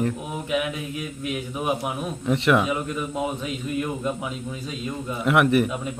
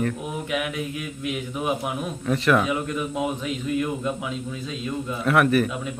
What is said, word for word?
ਉਹ ਕਹਿਣ ਦੇ ਕਿ ਵੇਚ ਦੋ ਆਪਾਂ ਨੂੰ। ਅੱਛਾ ਚਲੋ ਕਿਤੇ ਮਾਹੌਲ ਸਹੀ ਸਹੀ ਹੋਊਗਾ, ਪਾਣੀ ਪੂਣੀ ਸਹੀ ਹੋਊਗਾ। ਹਾਂਜੀ ਆਪਣੇ